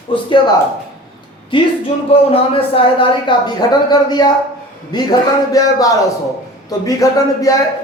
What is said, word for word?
उसके बाद तीस जून को उन्होंने साझेदारी का विघटन कर दिया। विघटन व्यय बारह सौ, तो विघटन व्यय